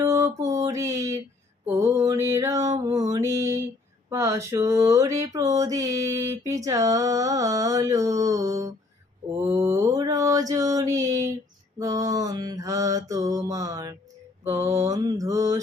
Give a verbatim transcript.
পুরীর কোন রমণী বাঁশরি প্রদীপ জালো ও রজনী গন্ধা তোমার গন্ধ